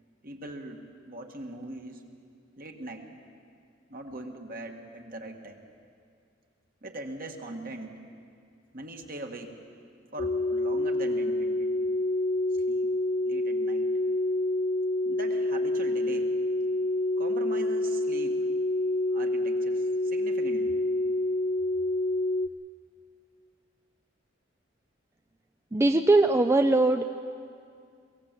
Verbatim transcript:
People watching movies late night, not going to bed at the right time. With endless content, many stay awake for longer than intended, sleep late at night. That habitual delay compromises sleep architectures significantly. Digital overload